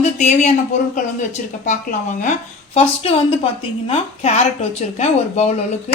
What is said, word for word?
வந்து தேவையான பொருட்கள் வந்து வச்சுருக்கேன், பார்க்கலாம் வாங்க. ஃபஸ்ட்டு வந்து பார்த்தீங்கன்னா கேரட் வச்சுருக்கேன் ஒரு பவுல் அளவுக்கு.